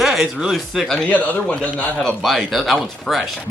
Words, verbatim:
Yeah, it's really sick. I mean, yeah, the other one does not have a bite. That, that one's fresh.